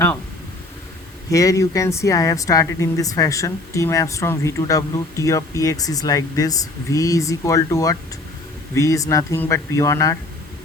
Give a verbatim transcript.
Now here you can see I have started in this fashion. T maps from V to W. T of Px is like this. V is equal to what? V is nothing but P one R.